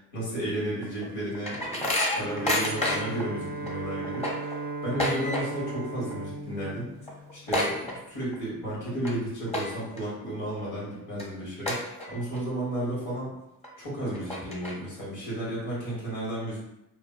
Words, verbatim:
nasıl eğlenebileceklerine karar veriyorlar, ona göre müzik dinliyorlar gibi. Ben önceden aslında çok fazla müzik dinlerdim. İşte sürekli markete bile gidecek olsam kulaklığımı almadan gitmezdim dışarı. Ama son zamanlarda falan çok az müzik dinliyorum. Mesela bir şeyler yaparken kenardan müzik